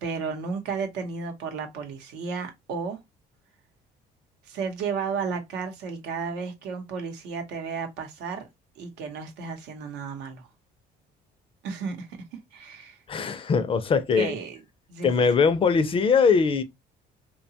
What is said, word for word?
pero nunca detenido por la policía o ser llevado a la cárcel cada vez que un policía te vea pasar y que no estés haciendo nada malo. O sea que, que, sí, que sí, me sí. ve un policía y